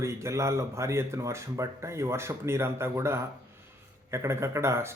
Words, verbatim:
ఈ జిల్లాల్లో భారీ ఎత్తున వర్షం పడటం, ఈ వర్షపు నీరంతా కూడా ఎక్కడికక్కడ